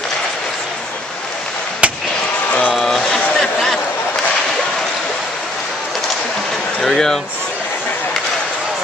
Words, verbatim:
Uh, here we go.